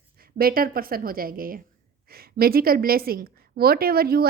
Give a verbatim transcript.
Better person हो जाएंगे ये। Magical blessing, what ever you